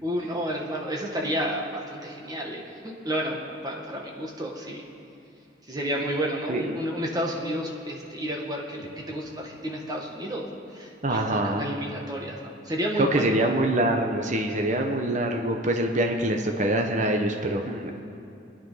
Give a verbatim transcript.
Uh, no, hermano, eso estaría bastante genial, ¿eh? Lo Bueno, pa- para, mi gusto, sí, sí sería muy bueno, ¿no? Un, Sí. un- un Estados Unidos, este, ir a jugar, que, que te gusta Argentina-Estados Unidos, este, en una Ajá. eliminatorias, ¿no? Sería muy Creo que bueno. sería muy largo, sí, sería muy largo, pues el viaje que les tocaría hacer a ellos, pero